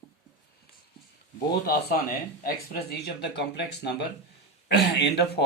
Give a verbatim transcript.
बहुत आसान है। Express each of the complex number in the